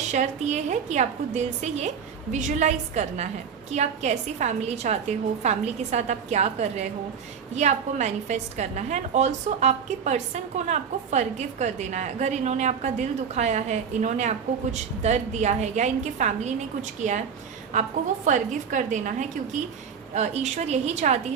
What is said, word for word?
शर्त ये है कि आपको दिल से ये विजुलाइज करना है कि आप कैसी फैमिली चाहते हो, फैमिली के साथ आप क्या कर रहे हो, ये आपको मैनिफेस्ट करना है। एंड ऑल्सो आपके पर्सन को ना आपको फॉरगिव कर देना है। अगर इन्होंने आपका दिल दुखाया है, इन्होंने आपको कुछ दर्द दिया है या इनके फैमिली ने कुछ किया है, आपको वो फॉरगिव कर देना है, क्योंकि ईश्वर यही चाहती है